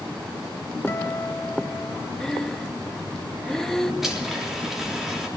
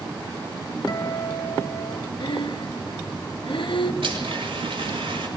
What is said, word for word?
(no speech)